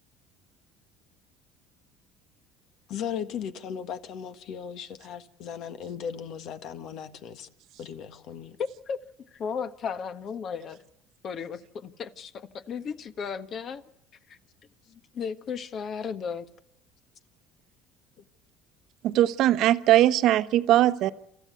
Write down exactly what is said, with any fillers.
زارا دیدی تا نوبت مافیا شد حرف بزنن اندرومو زدن ما نتونست بری بخونیم. بابا ترنم باید بری بخونیم. شما دیدی چی کار کرد؟ دکو شوهر داد. دوستان اکتای شهری بازه.